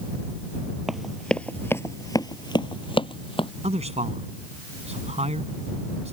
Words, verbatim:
Others follow, some higher,